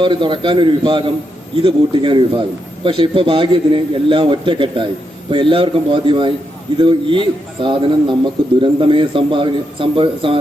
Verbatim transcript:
തുറക്കാനൊരു വിഭാഗം, ഇത് പൂട്ടിക്കാനൊരു വിഭാഗം. പക്ഷെ ഇപ്പോൾ ഭാഗ്യത്തിന് എല്ലാം ഒറ്റക്കെട്ടായി. ഇപ്പോൾ എല്ലാവർക്കും ബോധ്യമായി ഇത് ഈ സാധനം നമുക്ക് ദുരന്തമേ സംഭാവന സംഭവ